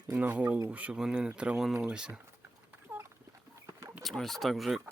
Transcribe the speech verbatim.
і на голову, щоб вони не траванулися. Ось так вже